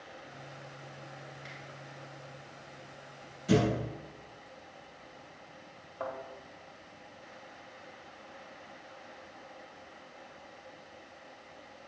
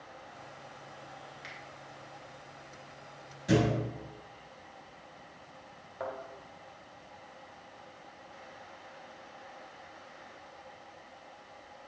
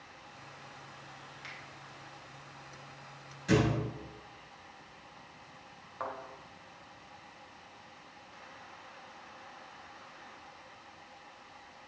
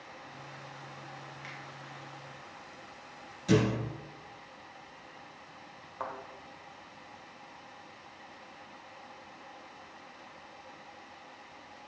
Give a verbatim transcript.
(no speech)